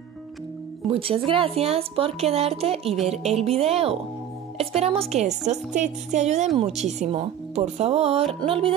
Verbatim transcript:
Muchas gracias por quedarte y ver el video. Esperamos que estos tips te ayuden muchísimo. Por favor, no olvides